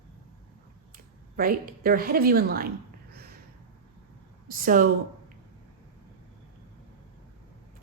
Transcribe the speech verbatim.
right? They're ahead of you in line. So